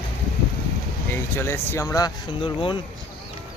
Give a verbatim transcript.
এই চলে এসেছি আমরা সুন্দরবন।